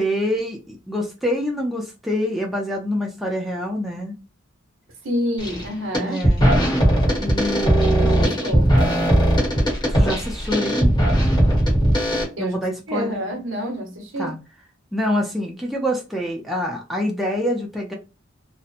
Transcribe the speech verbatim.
E gostei e não gostei. É baseado numa história real, né? Sim, aham. É. E Não gostou. o... Tu já assistiu ele? Eu Não vou já dar assisti, spoiler. aham. Não, já assisti. Tá. Não, assim, o que que eu gostei? A, a ideia de pegar